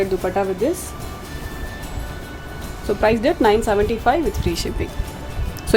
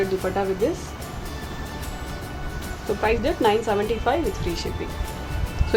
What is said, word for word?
dupatta with this. So priced at nine seventy-five with free shipping.